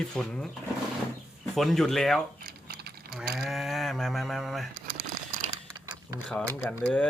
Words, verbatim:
ฝนฝนหยุดแล้วมามามามามากินข้าวกันเด้อ